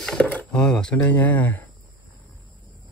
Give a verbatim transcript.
Thôi vào xuống đây nha.